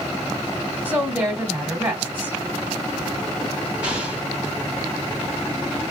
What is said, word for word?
So there the matter rests.